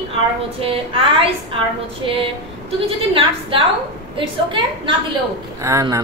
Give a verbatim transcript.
আর হচ্ছে আইস আর হচ্ছে তুমি যদি নাটস দাও ইটস ওকে, না দিলেও ওকে।